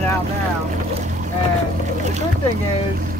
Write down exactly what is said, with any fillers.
Out now, and the good thing is